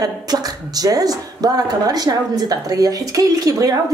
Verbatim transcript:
كنطلق الدجاج بارك الله. علاش نعاود نزيد عطريه؟ حيت كاين اللي كيبغي يعاود